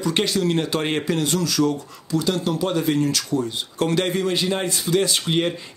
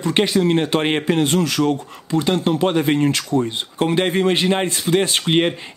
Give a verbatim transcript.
porque esta eliminatória é apenas um jogo, portanto não pode haver nenhum descuido. Como deve imaginar, e se pudesse escolher,